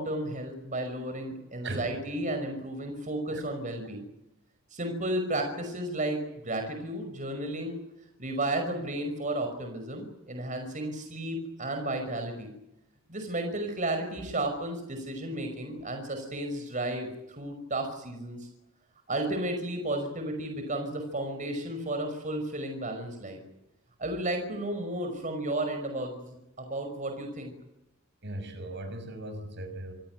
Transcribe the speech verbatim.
term health by lowering anxiety and improving focus on well being. Simple practices like gratitude, journaling, rewire the brain for optimism, enhancing sleep and vitality. This mental clarity sharpens decision making and sustains drive through tough seasons. Ultimately, positivity becomes the foundation for a fulfilling, balanced life. I would like to know more from your end about about what you think. Yeah, sure. What you said was exactly